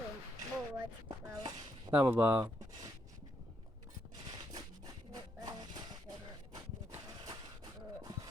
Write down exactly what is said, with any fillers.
Tamam baba.